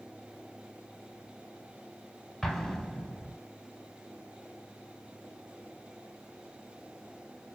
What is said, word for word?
(no speech)